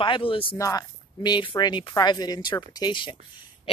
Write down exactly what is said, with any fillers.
Bible is not made for any private interpretation.